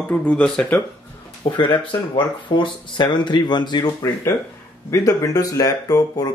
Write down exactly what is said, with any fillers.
to do the setup of your Epson Workforce seven three one zero printer with the Windows laptop or